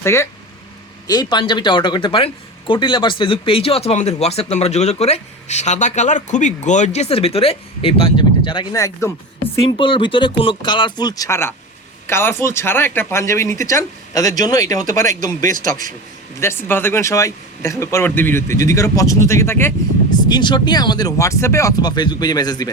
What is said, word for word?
থেকে এই পাঞ্জাবিটা অর্ডার করতে পারেন কোটি লাভার্স ফেসবুক পেজে অথবা আমাদের হোয়াটসঅ্যাপ নাম্বারে যোগাযোগ করে। সাদা কালার খুবই গর্জিয়াসের ভিতরে এই পাঞ্জাবিটা, যারা কিনা একদম সিম্পলের ভিতরে কোনো কালারফুল ছাড়া কালারফুল ছাড়া একটা পাঞ্জাবি নিতে চান তাদের জন্য এটা হতে পারে একদম বেস্ট অপশন। দ্যাটস ইট, ভালো থাকবেন সবাই, দেখা হবে পরবর্তী ভিডিওতে। যদি কারো পছন্দ থেকে থাকে স্ক্রিনশট নিয়ে আমাদের হোয়াটসঅ্যাপে অথবা ফেসবুক পেজে মেসেজ দিবেন।